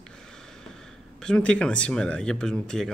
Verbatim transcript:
Πες μου τι έκανα σήμερα, για πες μου τι έκανα.